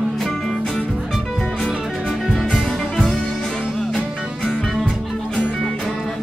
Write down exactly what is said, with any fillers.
(no speech)